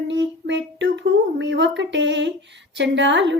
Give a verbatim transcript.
మెట్టు భూమి ఒకటే చండాలు